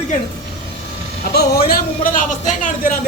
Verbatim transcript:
അപ്പൊ ഓരോ മുമ്പുടെ അവസ്ഥയും കാണിച്ചു തരാം.